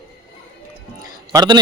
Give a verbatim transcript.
పడుతున్నాయి.